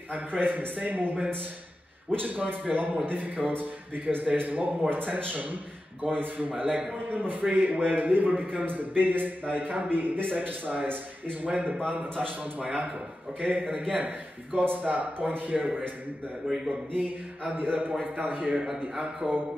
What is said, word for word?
I'm creating the same movements, which is going to be a lot more difficult because there's a lot more tension going through my leg. Point number three, where the lever becomes the biggest that it can be in this exercise, is when the band attached onto my ankle. Okay, and again, you've got that point here where, it's the, where you've got the knee, and the other point down here at the ankle.